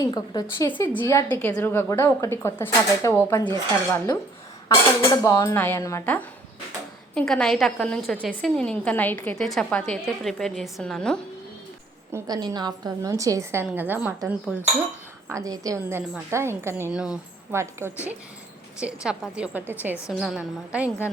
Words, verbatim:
ఇంకొకటి వచ్చేసి జిఆర్టీకి ఎదురుగా కూడా ఒకటి కొత్త షాప్ అయితే ఓపెన్ చేస్తారు వాళ్ళు, అక్కడ కూడా బాగున్నాయి అన్నమాట. ఇంకా నైట్ అక్కడ నుంచి వచ్చేసి నేను ఇంకా నైట్కి అయితే చపాతీ అయితే ప్రిపేర్ చేస్తున్నాను. ఇంకా నేను ఆఫ్టర్నూన్ చేశాను కదా మటన్ పులుసు, అదైతే ఉందన్నమాట. ఇంకా నేను వాటికి వచ్చి చపాతీ ఒకటి చేస్తున్నాను అనమాట. ఇంకా